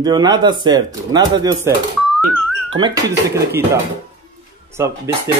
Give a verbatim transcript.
Deu nada certo, nada deu certo. Como é que tira isso aqui daqui, tá? Essa besteira.